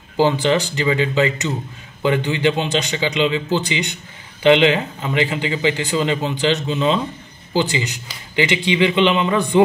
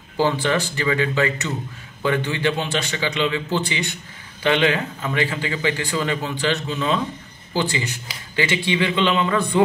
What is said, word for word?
পঞ্চাশ divided by two, পরে দুই দিয়ে পঞ্চাশটা কাটলে হবে পঁচিশ। তাহলে আমরা এখান থেকে পাইতেছি উনপঞ্চাশ গুণন পঁচিশ। তো এটা কি বের করলাম আমরা? যোগ